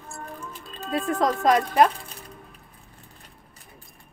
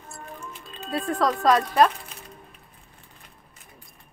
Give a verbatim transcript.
This is also arch duct.